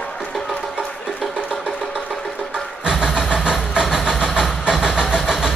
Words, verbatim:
(no speech)